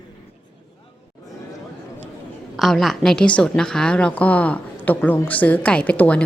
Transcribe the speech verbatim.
เอาละในที่สุดนะคะเราก็ตกลงซื้อไก่ไปตัวหนึ่ง